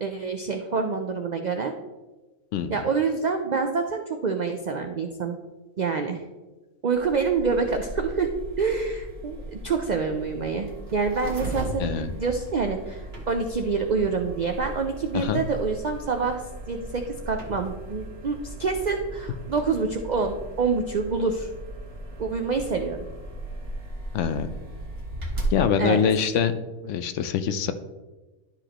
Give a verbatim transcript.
e, şey hormon durumuna göre. Ya o Hmm. yüzden ben zaten çok uyumayı seven bir insanım. Yani uyku benim göbek adım. Çok severim uyumayı. Yani ben mesela sen Evet. diyorsun ya hani on iki bir uyurum diye. Ben on iki birde Aha. de uyusam sabah yedi sekiz kalkmam. Kesin dokuz buçuk on, on buçuk bulur. Uyumayı seviyorum. Evet. Ya ben öyle Evet. işte işte sekiz